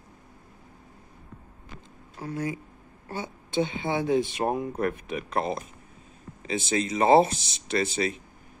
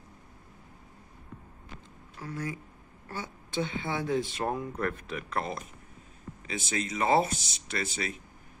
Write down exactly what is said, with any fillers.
I mean, what the hell is wrong with the guy? Is he lost? Is he